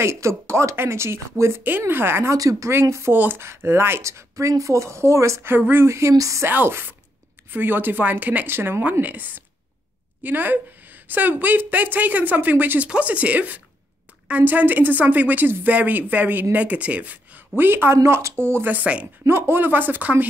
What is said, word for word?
the God energy within her and how to bring forth light, bring forth Horus Heru himself through your divine connection and oneness. You know? So we've they've taken something which is positive and turned it into something which is very, very negative. We are not all the same. Not all of us have come